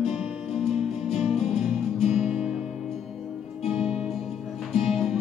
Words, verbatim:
(no speech)